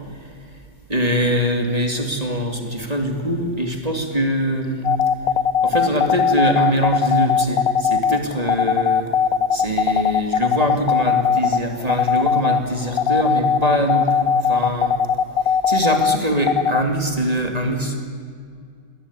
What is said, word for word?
Euh, mais sauf son, son petit frère du coup. Et je pense que en fait on a peut-être euh, un mélange des deux. C'est, c'est peut-être euh, c'est, je le vois un peu comme un désert, enfin je le vois comme un déserteur, mais pas non plus. Enfin, tu sais, j'ai l'impression qu'il y avait un mix de un mix